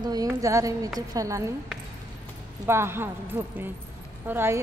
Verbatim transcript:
तो यूँ जा रहे नीचे फैलाने बाहर धूप में और आइए